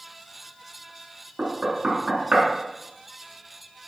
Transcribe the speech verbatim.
(no speech)